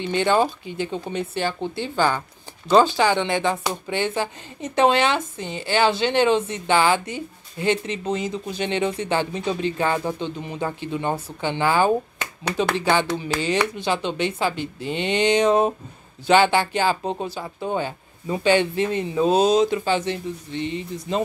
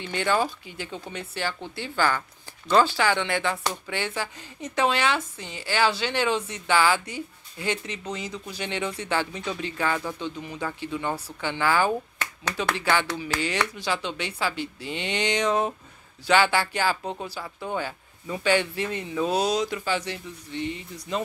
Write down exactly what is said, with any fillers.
primeira orquídea que eu comecei a cultivar. Gostaram, né, da surpresa? Então é assim, é a generosidade retribuindo com generosidade. Muito obrigado a todo mundo aqui do nosso canal. Muito obrigado mesmo. Já tô bem sabidinho. Já daqui a pouco eu já tô é, num pezinho e no outro fazendo os vídeos. Não